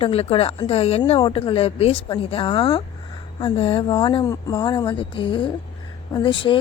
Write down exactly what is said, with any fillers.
ஓட்டங்களுக்கூட அந்த எண்ணெய் ஓட்டங்களை பேஸ் பண்ணி தான் அந்த வானம் வானம் வந்துட்டு வந்து ஷேக்